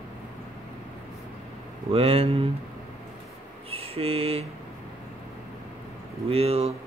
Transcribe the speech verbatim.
when she will